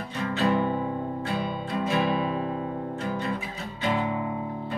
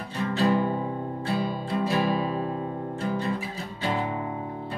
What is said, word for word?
(no speech)